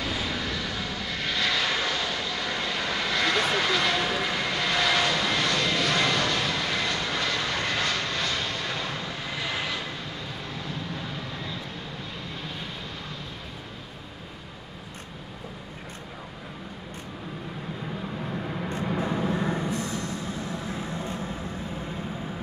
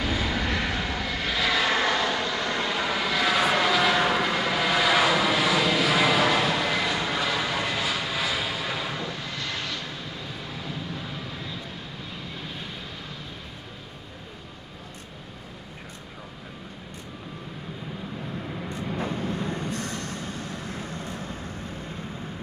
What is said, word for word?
(no speech)